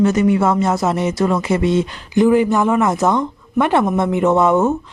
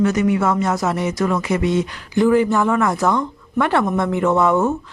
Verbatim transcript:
မျိုးသမီးပေါင်းများစွာနဲ့ကျူးလွန်ခဲ့ပြီးလူတွေများလွန်တာကြောင့်မတ်တော်မမှတ်မိတော့ပါဘူး